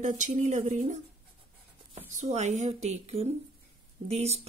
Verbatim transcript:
अच्छी नहीं लग रही ना, सो आई हैव टेकन these